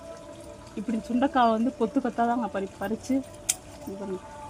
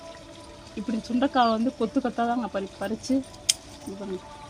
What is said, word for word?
இப்படி சுண்டைக்காய் வந்து கொத்து கொத்தாக தாங்க பறி பறித்து இது பண்ணி